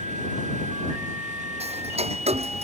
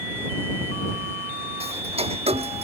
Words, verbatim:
(no speech)